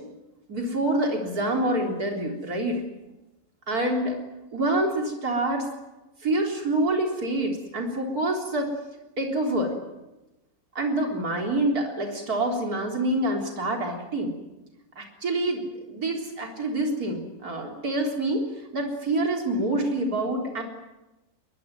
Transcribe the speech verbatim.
before the exam or interview, right? And once it starts, fear slowly fades and focus uh, take over, and the mind uh, like stops imagining and start acting. Actually, this actually this thing uh, tells me that fear is mostly about